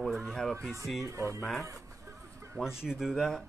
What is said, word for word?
whether you have a P C or Mac. Once you do that,